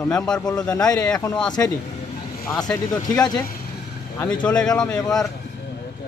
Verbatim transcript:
Member বললো যে নাই রে এখনও আসেনি আসেনি তো ঠিক আছে আমি চলে গেলাম। এবার